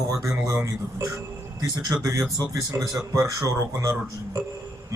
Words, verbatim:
Вадим Леонідович, тисяча дев'ятсот вісімдесят першого року народження.